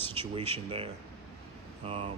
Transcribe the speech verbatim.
situation there. Um,